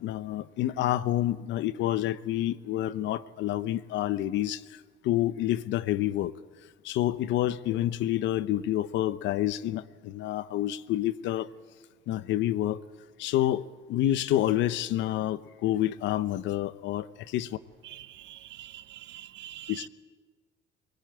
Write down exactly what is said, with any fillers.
Uh, in our home, uh, it was that we were not allowing our ladies to lift the heavy work. So it was eventually the duty of our guys in in our house to lift the uh, heavy work. So we used to always uh, go with our mother, or at least one.